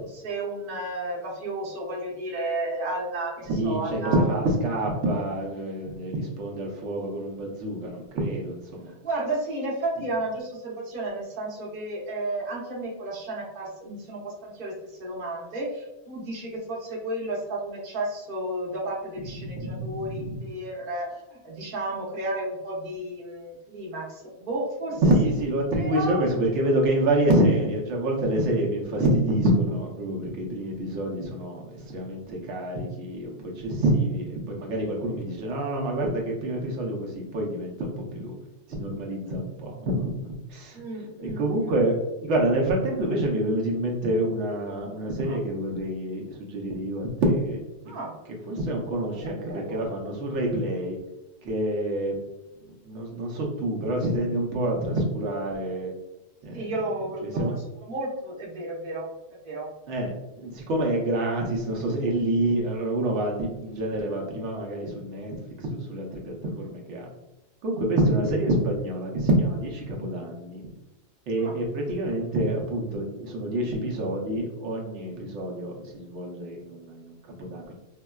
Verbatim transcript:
Se un eh, mafioso, voglio dire, alla, che ne so, Sì, cioè cosa fa? alla... Scappa, eh, risponde al fuoco con un bazooka? Non credo, insomma. Guarda, sì, in effetti è una giusta osservazione, nel senso che eh, anche a me quella scena è pars- mi sono posta anch'io le stesse domande. Tu dici che forse quello è stato un eccesso da parte degli sceneggiatori per, eh, diciamo, creare un po' di mh, climax. Boh, forse Sì, sì, sì, lo attribuisco a però... questo perché vedo che in varie serie, cioè a volte le serie mi infastidiscono proprio perché i primi episodi sono estremamente carichi, un po' eccessivi, e poi magari qualcuno mi dice no, no, no, ma guarda che il primo episodio così, poi diventa un po' più, si normalizza un po'. Mm, E mm, mm. comunque, guarda, nel frattempo invece mi è venuta in mente una, una serie che vorrei suggerire io a te, e Ah, che forse non conosci ok. anche perché la fanno su Rai Play, che non, non so tu, però si tende un po' a trascurare, Sì, io eh, lo, cioè lo siamo, conosco molto, è vero, è vero, è vero. eh, siccome è gratis, non so se è lì, allora uno va, di- in genere va prima magari su Netflix o sulle altre piattaforme che ha. Comunque questa è una serie spagnola che si chiama Dieci Capodanni e, Ah, e praticamente appunto sono dieci episodi, ogni episodio si svolge in un, in un capodanno,